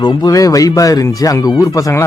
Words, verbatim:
ரொம்பவே வைபா இருந்துச்சு. அங்க ஊர் பசங்க